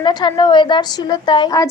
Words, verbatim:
ঠান্ডা ঠান্ডা ওয়েদার ছিল তাই আজ